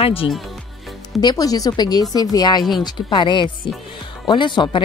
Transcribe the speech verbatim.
Depois disso eu peguei esse E V A, gente, que parece... Olha só, parece